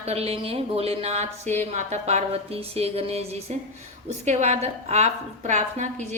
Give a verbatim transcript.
कर लेंगे भोलेनाथ से, माता पार्वती से, गणेश जी से। उसके बाद आप प्रार्थना कीजिए